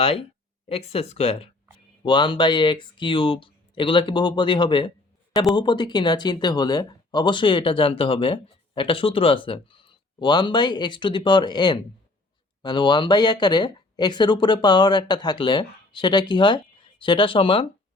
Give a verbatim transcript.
By x square, one by x cube, এগুলা কি বহুপদী হবে? এটা বহুপদী কিনা চিনতে হলে অবশ্যই এটা জানতে হবে, একটা সূত্র আছে, one by x to the power N, মানে ওয়ান বাই আকারে এক্সের উপরে পাওয়ার একটা থাকলে সেটা কি হয়, সেটা সমান